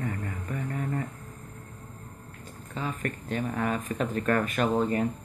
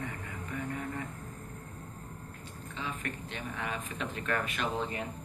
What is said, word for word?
Gotta figure, damn it, I forgot to grab a shovel again.